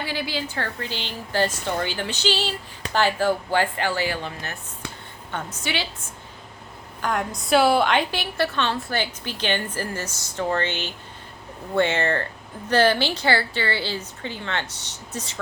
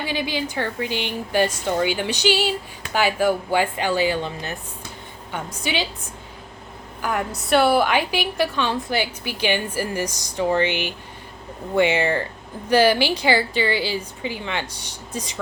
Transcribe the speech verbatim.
I'm going to be interpreting the story The Machine by the West L A alumnus um, students. Um, so I think the conflict begins in this story where the main character is pretty much described